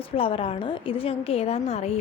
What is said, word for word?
ഫ്ലവറാണ്. ഇത് ഞങ്ങൾക്ക് ഏതാണെന്ന് അറിയില്ല.